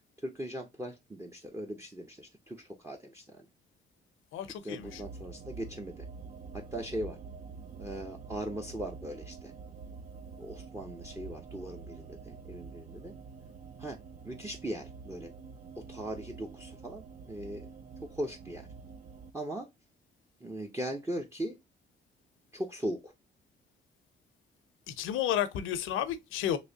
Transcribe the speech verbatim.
Türk'ün Jean Play demişler. Öyle bir şey demişler işte. Türk sokağı demişler hani. Aa çok ve iyiymiş. Bundan sonrasında geçemedi. Hatta şey var. E, arması var böyle işte. Osmanlı şeyi var. Duvarın birinde de. Evin birinde de. Ha, müthiş bir yer böyle. O tarihi dokusu falan. E, çok hoş bir yer. Ama e, gel gör ki çok soğuk. İklim olarak mı diyorsun abi? Şey